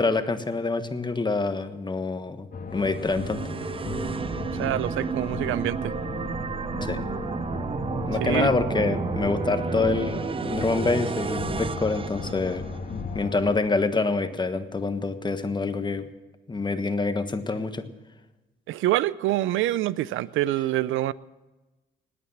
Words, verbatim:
Tras las canciones de Mazinger la, no, no me distraen tanto. O sea, lo sé como música ambiente. Sí. Más sí. que nada porque me gusta harto el drum and bass y el score, entonces mientras no tenga letra no me distrae tanto cuando estoy haciendo algo que me tenga que concentrar mucho. Es que igual es como medio hipnotizante el, el drum.